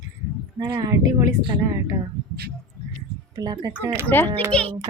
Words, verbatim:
നല്ല അടിപൊളി സ്ഥലമാണ് കേട്ടോ. പിള്ളേർക്കൊക്കെ